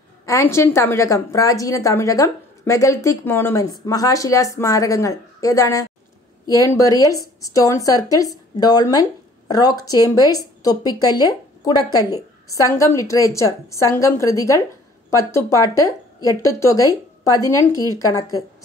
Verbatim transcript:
Ancient Tamilakam പ്രാചീന Tamilakam. മെഗൽത്തിക് monuments മഹാശിലാ സ്മാരകങ്ങൾ ഏതാണ്? Earn ബെറിയൽസ്, stone circles, ഡോൾമൻ, rock chambers, തൊപ്പിക്കല്ല്, Kudakkallu. സംഘം ലിറ്ററേച്ചർ സംഘം കൃതികൾ, പത്തുപാട്ട്, എട്ടുതൊകൈ, പതിനെൺ കീഴ്ക്കണക്ക്.